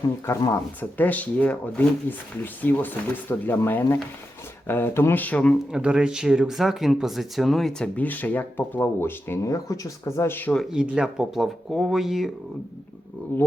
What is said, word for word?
карман. Це теж є один із плюсів особисто для мене. Тому що, до речі, рюкзак він позиціонується більше як поплавочний. Ну, я хочу сказати, що і для поплавкової